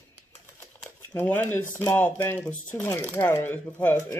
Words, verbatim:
And one of the small things was two hundred calories because